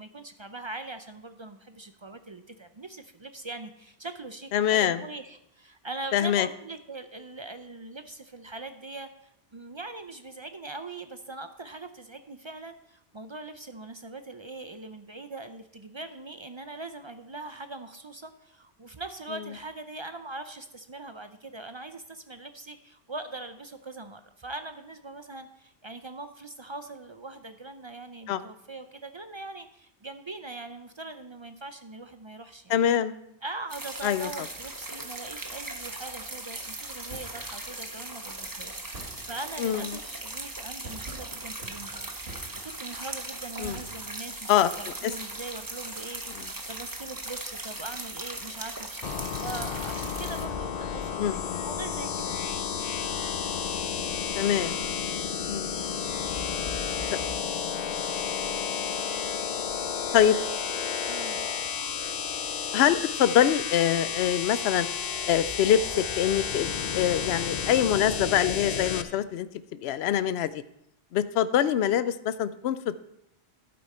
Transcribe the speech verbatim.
ما يكونش كعبها عالي عشان برضه انا ما بحبش الكعبات اللي بتتعب نفسي في اللبس يعني شكله شيك تمام ومريح. انا زي ما فاهماك. بقول لك ال- ال- اللبس في الحالات دي م، يعني مش بيزعجني قوي بس انا اكتر حاجه بتزعجني فعلا موضوع لبس المناسبات اللي ايه اللي من بعيده اللي بتجبرني ان انا لازم اجيب لها حاجه مخصوصه وفي نفس الوقت مم. الحاجه دي انا ما اعرفش استثمرها بعد كده انا عايزه استثمر لبسي واقدر البسه كذا مره فانا بالنسبه مثلا يعني كان موقف لسه حاصل واحده جيراننا يعني اه متوفيه وكده جيراننا يعني جنبينا يعني المفترض انه ما ينفعش ان الواحد ما يروحش يعني تمام. اقعد ايوه ادور طبعا. في لبسي ما الاقيش اي حاجه سوداء مفيش غير هي طرحه سوداء كمان ما بلبسهاش فانا مم. للاسف الشديد عندي مشكله جدا في اللون ده كنت محرجه جدا وانا مم. نازله للناس مش اه عارفه ارد لهم اس- ازاي واقول لهم بايه طب استلف لبسي طب اعمل ايه مش عارفه فعشان كده برضه مم. الموضوع زي تمام. مم. ط- طيب، كده هل بتفضّلي آآ آآ مثلًا آآ في لبسِك إنِّك آآ يعني أي مناسبة بقى اللي هي زي المناسبات اللي أنتِ بتبقي قلقانة منها دي، بتفضّلي ملابس مثلًا تكون في